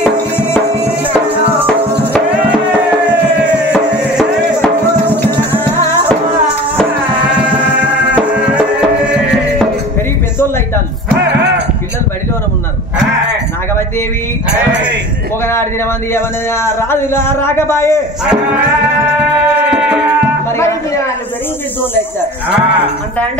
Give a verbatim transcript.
పిల్లలు బడిలోనే ఉన్నారు. నాగవదేవి ఒకనాడు దినమంది ఏమన్నా రాజులా రాకబాయే మరి పెరిగి పెద్దోళ్ళు అవుతారు అంటే